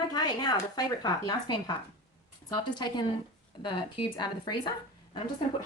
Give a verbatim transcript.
Okay, now the favourite part, the ice cream part. So I've just taken the cubes out of the freezer, and I'm just going to put